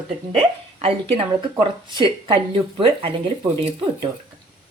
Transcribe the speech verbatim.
കൊടുത്തിട്ടുണ്ട്. അതിലേക്ക് നമ്മൾക്ക് കുറച്ച് കല്ലുപ്പ് അല്ലെങ്കിൽ പൊടിയുപ്പ് ഇട്ട് കൊടുക്കാം.